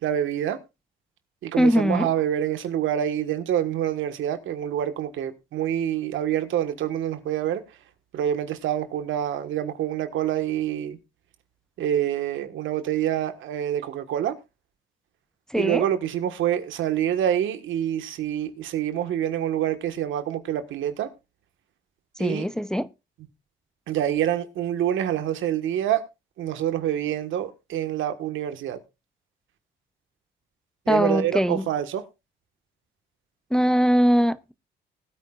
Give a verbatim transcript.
la bebida y comenzamos Ujú. a beber en ese lugar ahí dentro del mismo de la universidad, que en un lugar como que muy abierto donde todo el mundo nos podía ver, pero obviamente estábamos con una, digamos, con una cola ahí, eh, una botella eh, de Coca-Cola. Y luego Sí. lo que hicimos fue salir de ahí y, si, y seguimos viviendo en un lugar que se llamaba como que La Pileta. Sí, Y sí, sí. de ahí eran un lunes a las doce del día, nosotros bebiendo en la universidad. ¿Es verdadero o Okey. falso? Ah,